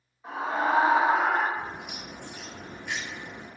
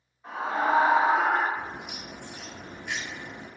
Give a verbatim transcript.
(no speech)